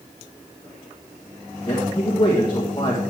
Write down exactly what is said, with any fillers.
Yeah, people waited until five